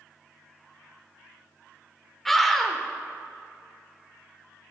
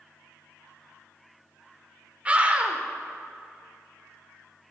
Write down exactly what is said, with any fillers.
(no speech)